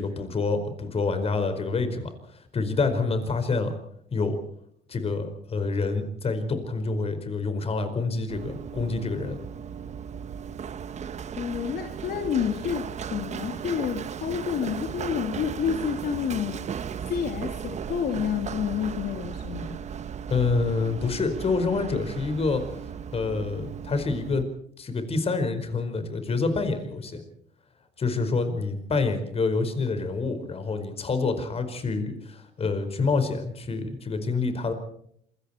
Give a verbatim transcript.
这个捕捉捕捉玩家的这个位置嘛。就一旦他们发现了有这个呃人在移动，他们就会这个涌上来攻击这个攻击这个人。嗯，那那你是怎么去操作呢？就是有类似像那种 C S G O 一样这种类型的游戏吗？嗯，不是，最后生还者是一个呃，它是一个这个第三人称的这个角色扮演游戏，就是说你扮演一个游戏内的人物，然后你操作他去呃去冒险，去这个经历他